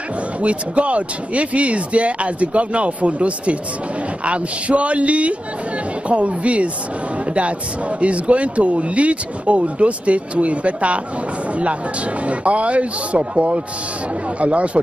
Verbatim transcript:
with God, if he is there as the governor of Ondo State, I'm surely convinced that he's going to lead Ondo State to a better land. I support Alliance for